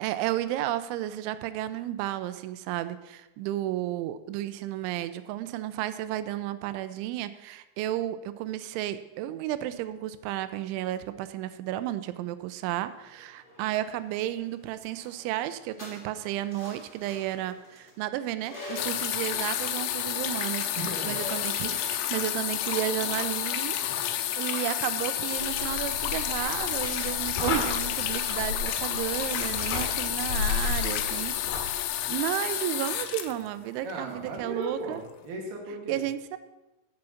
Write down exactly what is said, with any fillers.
É, é o ideal fazer, você já pegar no embalo, assim, sabe? Do, do ensino médio. Quando você não faz, você vai dando uma paradinha. Eu, eu comecei. Eu ainda prestei concurso para para engenharia elétrica, eu passei na federal, mas não tinha como eu cursar. Aí eu acabei indo para ciências sociais, que eu também passei à noite, que daí era nada a ver, né? Um curso de exatas e um curso de humanas. Mas eu também, quis- mas eu também queria jornalismo. E acabou que no final deu tudo errado, eu ainda não consegui publicidade e propaganda, nem assim na área, assim. Mas vamos que vamos, a vida, a vida que é louca. E aí, sabe por E a quê? gente